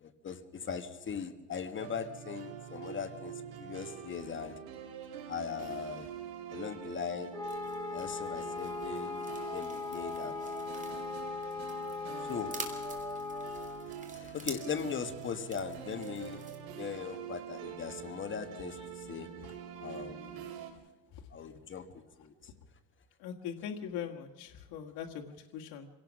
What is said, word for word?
Because if I should say it, I remember saying some other things previous years, and uh, along the line, I saw myself doing them again. And so, okay, let me just pause here and let me hear your pattern. There are some other things to say. Um, I'll jump into it. Okay, thank you very much for that's your contribution.